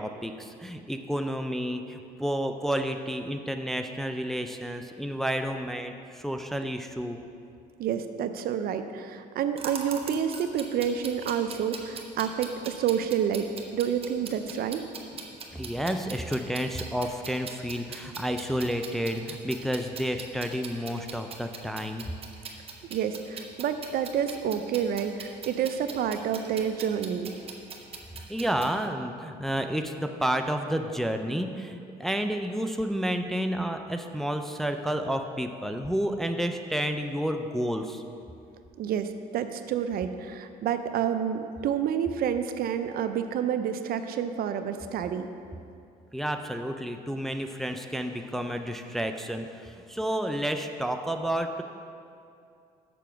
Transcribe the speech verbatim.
topics: economy, po- polity, international relations, environment, social issue. Yes, that's so right. And a U P S C preparation also affect a social life. Do you think that's right? Yes, students often feel isolated because they study most of the time. Yes, but that is okay, right? It is a part of their journey. Yeah, uh, it's the part of the journey, and you should maintain a, a small circle of people who understand your goals. Yes, that's too right. But um, too many friends can uh, become a distraction for our study. Yeah, absolutely. Too many friends can become a distraction. So let's talk about